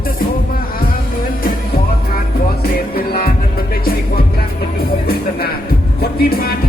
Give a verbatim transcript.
จะโทรมาหาเหมือนเป็นขอทานขอเศษเวลานั้นมันไม่ใช่ความรักมันเป็นความปริศนาคนที่ผ่าน